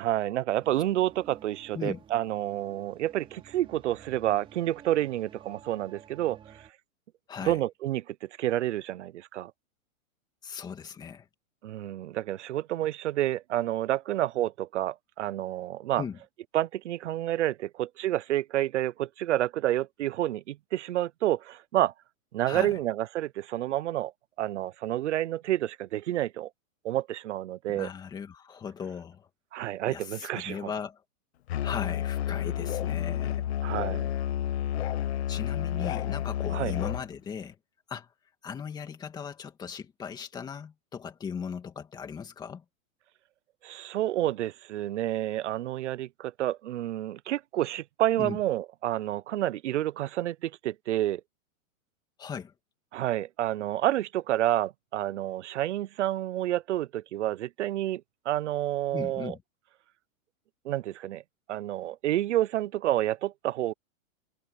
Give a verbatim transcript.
はい、なんかやっぱ運動とかと一緒で、うん。あの、やっぱりきついことをすれば、筋力トレーニングとかもそうなんですけど、どんどんはい。筋肉ってつけられるじゃないですか。そうですね。うん、だけど仕事も一緒で、あの、楽な方とか、あの、まあ、うん。一般的に考えられて、こっちが正解だよ、こっちが楽だよっていう方に行ってしまうと、まあ、流れにはい。流されてそのままの、あの、そのぐらいの程度しかできないと思ってしまうので、なるほど。はい、あいや、えて難そしい方に。れははい、深いですね。はい。ちなみに、なんかこうはいはい。今までで、あ、あのやり方はちょっと失敗したなとかっていうものとかってありますか？そうですね。あのやり方、うん、結構失敗はうん。もう、あの、かなりいろいろ重ねてきてて、はい。はい。あの、ある人から、あの、社員さんを雇うときは、絶対に、あの、うんうん。なんていうんですかね、あの、営業さんとかは雇った方